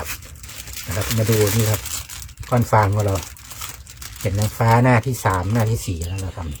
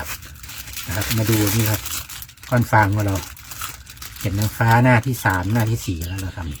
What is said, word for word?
นะครับมาดูนี่ครับก้อนฟางของเราเห็นนางฟ้าหน้าที่สามหน้าที่สี่แล้วเราทำ